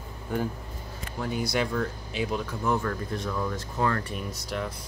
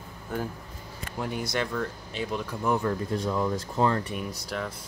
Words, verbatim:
But when he's ever able to come over because of all this quarantine stuff.